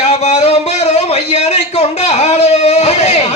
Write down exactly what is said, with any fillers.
வியாபாரம் வரும் ஐயனை கொண்டாடோ